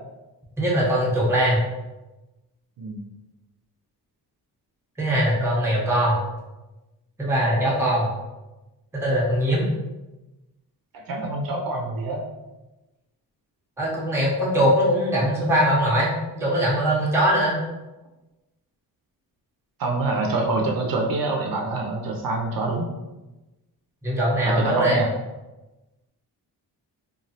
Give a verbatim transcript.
Thứ nhất là con chuột lang, ừ. Thứ hai là con mèo con, thứ ba là chó con, thứ tư là con nhím. Chắc là con chó con còn gì đó. À, con mèo con chuột nó cũng gặm sofa mà ông nội, chuột nó gặm hơn con chó nữa. Xong nó hả chuột hồi chuột con chuột kia ông lại bảo nó hả chuột sai con chó đúng. Chọn chọn nào mà chốt đi.